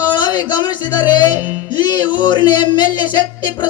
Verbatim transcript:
ಗಮನಿಸಿದರೆ ಈ ಊರಿನ ಎಂ ಎಲ್ ಎ ಶೆಟ್ಟಿ